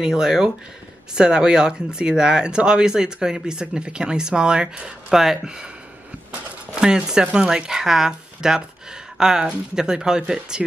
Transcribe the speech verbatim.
Lou, so that way y'all can see that. And so obviously it's going to be significantly smaller, but and it's definitely like half depth. Um, definitely probably fit two